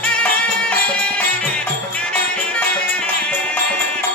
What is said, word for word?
(no speech)